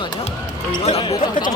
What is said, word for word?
아니야?